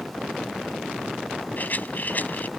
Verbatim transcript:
(no speech)